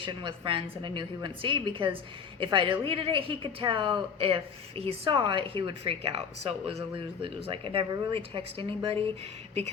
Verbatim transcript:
with friends that I knew he wouldn't see, because if I deleted it, he could tell. If he saw it, he would freak out. So it was a lose-lose. Like, I never really text anybody because